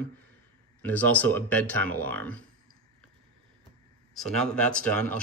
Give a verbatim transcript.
And there's also a bedtime alarm. So now that that's done, I'll